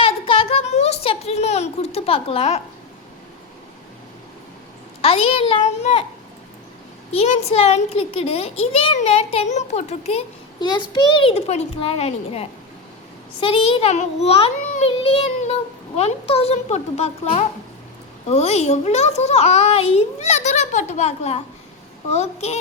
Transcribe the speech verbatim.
அதுக்காக மூவ் ஸ்டெப்ஸ்னு ஒன்று கொடுத்து பார்க்கலாம். அதே இல்லாமல் ஈவெண்ட்ஸ் லெவன் கிளிக்குடு. இதே என்ன டென்னு போட்டிருக்கு. இதை ஸ்பீட் இது பண்ணிக்கலாம்னு நினைக்கிறேன். சரி, நம்ம ஒன் மில்லியன் ஒன் தௌசண்ட் போட்டு பார்க்கலாம். ஓ எவ்வளோ தூரம், ஆ இவ்வளோ தூரம் போட்டு பார்க்கலாம். ஓகே.